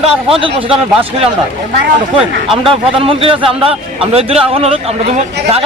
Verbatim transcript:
পঞ্চাশ বছর আমরা বাস করি আমরা আমরা প্রধানমন্ত্রী আছে আমরা আমরা ওই দূরে আহ্বান আমরা